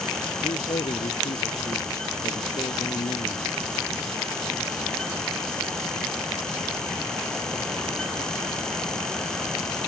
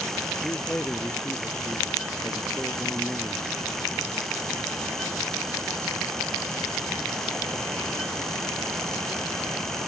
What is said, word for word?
Years later, we see that she has a full-grown man.